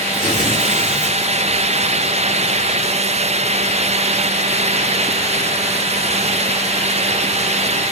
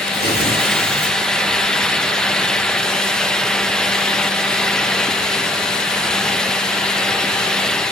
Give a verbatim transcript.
(no speech)